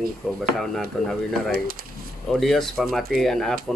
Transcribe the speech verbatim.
ko basaw naton hawinaray. O Dios, pamatian akon